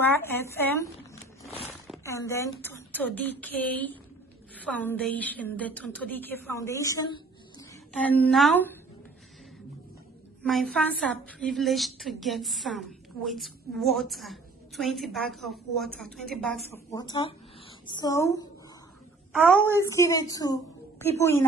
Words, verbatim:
F M, and then Tonto D K foundation, the Tonto D K foundation. And now my fans are privileged to get some with water, twenty bags of water, twenty bags of water. So I always give it to people in